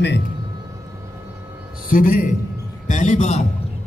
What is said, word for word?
सुबह पहली बार